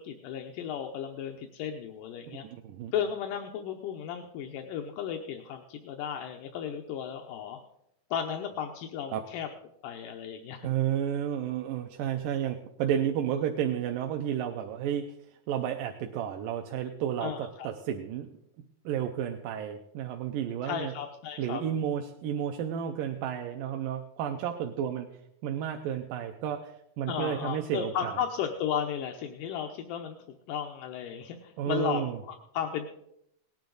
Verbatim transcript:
กิจอะไรที่เรากำลังเดินผิดเส้นอยู่อะไรอย่างเงี้ยอือฮึเพื่อนก็มานั่งพูดๆๆมานั่งคุยกันเออมันก็เลยเปลี่ยนความคิดเราได้อะไรอย่างเงี้ยก็เลยรู้ตัวแล้วอ๋อตอนนั้นน่ะความคิดเรามันแคครับบเกินไปอะไรอย่างเงี้ยเออเออๆใช่ๆอย่างประเด็นนี้ผมก็เคยเป็นเหมือนกันเนาะบางทีเราแบบว่าเฮ้ยเรา bias ไปก่อนเราใช้ตัวเราตัดอาตัดสินเร็วเกินไปนะครับบางทีหรือว่าใช่ครับใช่หรือ ครับ emo emotional เกินไปนะครับเนาะความชอบส่วนตัวมันมันมากเกินไปก็มันก็เลยทำให้เสียโอกาส เออความชอบส่วนตัวเนี่ยแหละสิ่งที่เราคิดว่ามันถูกต้องอะไรอย่างเงี้ยเอมันหลอกอความเป็น